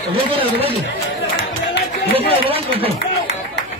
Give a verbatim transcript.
Vamos para adelante. Vamos para adelante.